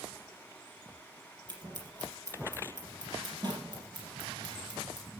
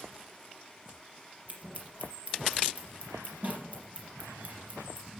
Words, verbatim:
(no speech)